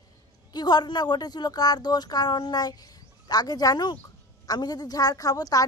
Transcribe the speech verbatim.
কি ঘটনা ঘটেছিল, কার দোষ কার অন্যায় আগে জানুক। আমি যদি ঝাড় খাবো তার